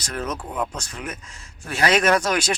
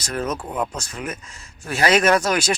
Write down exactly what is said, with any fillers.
सगळे लोक वापस फिरले. तर ह्याही घराचं वैशिष्ट्य